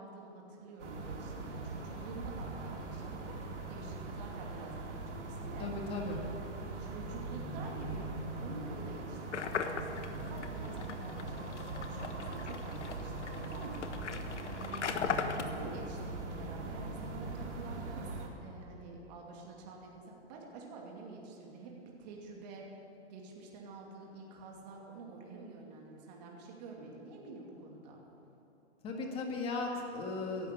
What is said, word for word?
Hatırlıyorum. Çocukluğumda da arkadaşım. Eşim zaten biraz çocuk tabii tabii. Çocukluklar gibi. Hani al başına çal nefes. Acaba beni mi yetiştirdi? Hep bir tecrübe, geçmişten aldığı ikazlar onu oraya mı yönlendirdi? Senden bir şey görmedi. Niye bileyim bu konuda? Tabii tabii ya. E